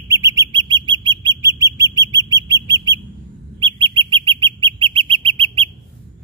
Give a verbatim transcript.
(no speech)